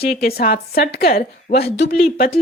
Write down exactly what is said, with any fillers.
के साथ सटकर वह दुबली पतली